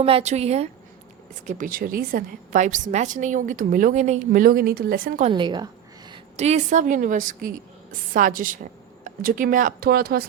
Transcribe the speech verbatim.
Match हुई है, इसके पीछे रीज़न है। वाइब्स मैच नहीं होगी तो मिलोगे नहीं, मिलोगे नहीं तो लेसन कौन लेगा। तो ये सब यूनिवर्स की साजिश है, जो कि मैं अब थोड़ा थोड़ा